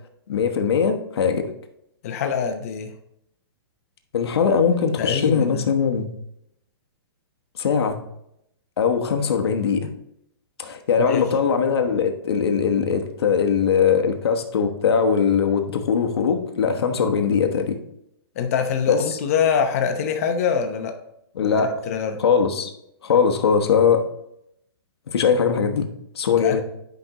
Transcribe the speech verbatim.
مية في المية هيعجبك. الحلقة قد ايه؟ الحلقة ممكن تخش لها تقريبا. مثلا ساعة أو خمسة وأربعين دقيقة. يعني بعد ما ماشي. تطلع منها ال ال ال ال ال ال الكاست وبتاع وال- والدخول والخروج، لا خمسة وأربعين دقيقة تقريبا. انت في اللي قلته بس ده حرقت لي حاجة ولا لا؟ من لا التريلر؟ خالص خالص خالص، لا لا لا. مفيش أي حاجة من الحاجات دي، بس هو بجد؟ جامد.